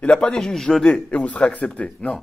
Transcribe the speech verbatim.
Il n'a pas dit juste jeûner et vous serez accepté. Non.